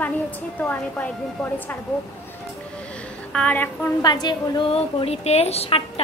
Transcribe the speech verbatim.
পানি হচ্ছে, তো আমি কয়েকদিন পরে ছাড়বো। আর এখন বাজে হলো ঘড়িতে সাতটা।